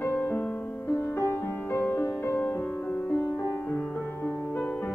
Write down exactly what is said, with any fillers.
(no speech)